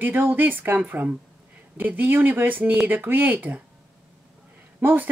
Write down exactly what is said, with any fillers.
did all this come from? Did the universe need a creator? Most